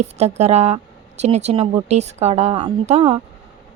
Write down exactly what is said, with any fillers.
దగ్గర చిన్న చిన్న బుటీస్ కాడ అంతా